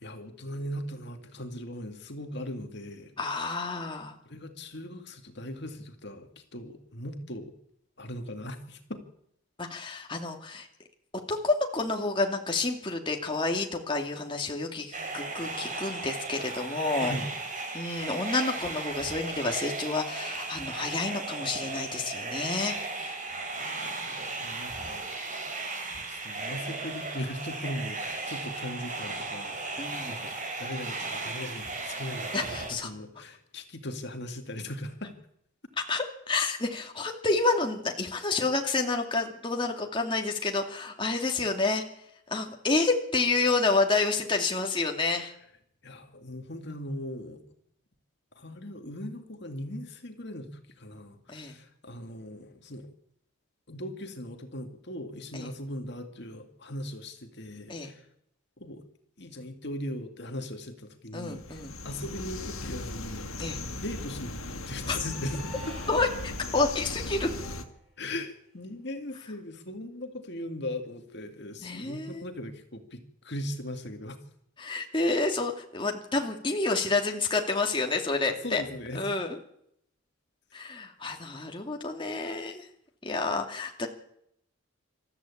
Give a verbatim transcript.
いや、大人になったなって感じる場面すごくあるので、あこれが中学生と大学生ってことは、きっともっとあるのかな。あ、あの、男の子の方がなんかシンプルで可愛いとかいう話をよく聞く、聞くんですけれども、はい。うん、女の子の方がそういう意味では成長はあの早いのかもしれないですよね。その合わせてるっていうところもちょっと感じたりとか、うん。なんか誰々ちゃんが誰々に好きなんだっていうそ時も危機として話してたりとか。ね、本当今の、今の小学生なのかどうなのかわかんないですけど、あれですよね。あ、えーっていうような話題をしてたりしますよね。いや、もう本当にあの、あれは上の子がにねん生ぐらいの時かな。ええ、あの、その、同級生の男の子と一緒にええ、遊ぶんだっていう話をしてて、ええ、おいいちゃん行っておいでよって話をしてた時うん、うに、ん、遊びに行くって言わずに、ええ。デートしに行くって言ってて、かわいい、かわいすぎる。にねん生でそんなこと言うんだと思って、え自分の中で結構びっくりしてましたけど。ええ、ええ、そう、ま、多分意味を知らずに使ってますよね、それっそうですて。うね。ん。あ、なるほどね。いやー、だ